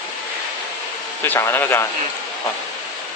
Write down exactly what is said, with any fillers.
最强的那个是吧？嗯。好。